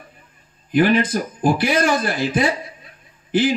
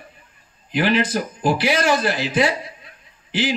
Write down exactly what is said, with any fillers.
units ఒకే రోజు అయితే ఈ